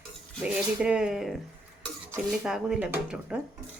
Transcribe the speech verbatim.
ಬೇರಿದ್ರೆ ತಿನ್ನಲಿಕ್ಕೆ ಆಗೋದಿಲ್ಲ ಬೀಟ್ರೂಟ್.